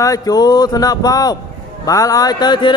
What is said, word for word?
จูสนะเป้าบาลอยเตอร์ที